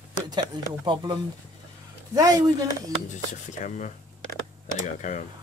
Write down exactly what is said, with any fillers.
bit of technical problem. Today we're going to eat... Just off the camera. There you go, carry on.